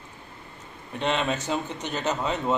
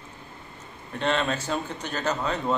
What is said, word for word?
এটা ম্যাক্সিমাম ক্ষেত্রে যেটা হয়